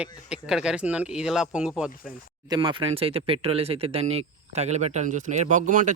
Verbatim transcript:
ఇక్కడ కరిసిన దానికి ఇది ఇలా పొంగిపోద్ది ఫ్రెండ్స్. అయితే మా ఫ్రెండ్స్ అయితే పెట్రోల్ వేసి అయితే దాన్ని తగలబెట్టాలని చూస్తున్నారు. బొగ్గమంట